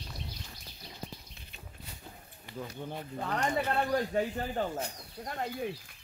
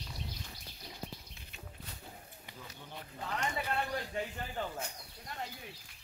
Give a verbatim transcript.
দশ জন আর